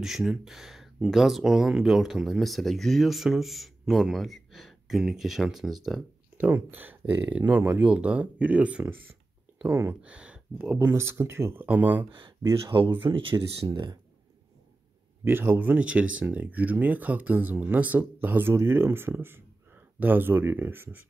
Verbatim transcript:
düşünün. Gaz olan bir ortamda mesela yürüyorsunuz normal günlük yaşantınızda. Tamam. Ee, normal yolda yürüyorsunuz. Tamam mı? Bunda sıkıntı yok. Ama bir havuzun içerisinde bir havuzun içerisinde yürümeye kalktığınız zaman nasıl? Daha zor yürüyor musunuz? Daha zor yürüyorsunuz.